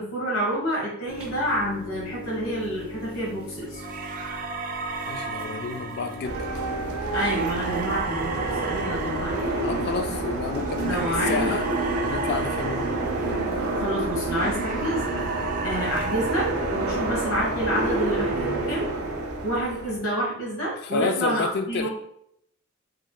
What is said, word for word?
فروع العروبة التاني ده عند الحتة اللي هي الحتة فيها بوكسز. ماشي، ده قريبين من بعض جدا. أيوة أنا جمعت طب خلاص ممكن لو عايز نطلع نفهم. خلاص بص، لو عايز تحجز أحجز لك وأشوف بس معاك العدد اللي محتاجه كام، وأحجز ده وأحجز ده خلاص. ونطلع طب ما نقضي تنت- يوم.